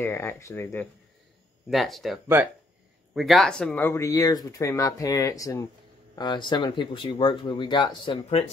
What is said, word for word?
here, actually, the that stuff. But we got some over the years between my parents and uh, some of the people she works with. We got some prints